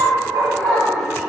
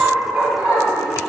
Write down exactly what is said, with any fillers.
(no speech)